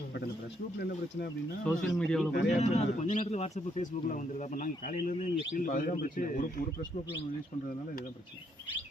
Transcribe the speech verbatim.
But அந்த press குரூப்ல என்ன பிரச்சனை அப்படின்னா சோஷியல் மீடியாவில் நிறைய அது கொஞ்ச நேரத்தில் வாட்ஸ்அப் ஃபேஸ்புக்கில் வந்துருக்கு. அப்போ நாங்கள் காலையிலேருந்து இங்கே ஃபீல்டு அதுதான் பிரச்சனை. ஒரு ஒரு பிரஸ் குரூப்பில் ரிலீஸ் பண்ணுறதுனால இதுதான் பிரச்சனை.